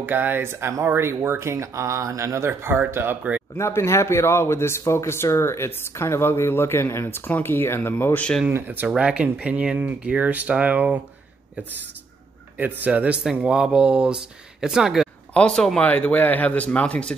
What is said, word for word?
Guys, I'm already working on another part to upgrade. I've not been happy at all with this focuser. It's kind of ugly looking and it's clunky, and the motion, it's a rack and pinion gear style. It's it's uh, this thing wobbles. It's not good. Also, my the way I have this mounting situation